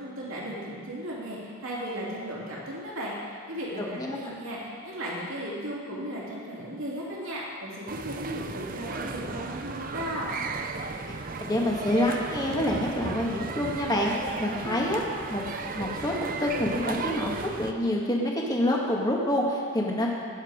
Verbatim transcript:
thông tin đã được kiểm chứng rồi nè, thay vì là tranh luận cảm tính đó bạn. Cái việc Được lắng nghe nha. thật nha, nhắc lại những cái điểm chung cũng như là tránh phản ứng gây gắt đó nha, cũng sẽ giúp cho cái việc tự thay đổi sự quan tâm hơn đó. Để mình sẽ lắng nghe với lại nhắc lại quan điểm chung nha bạn. Mình thấy á, một một số thông tin thì cũng cảm thấy họ xuất hiện nhiều trên mấy cái trang lớn cùng lúc luôn, thì mình nên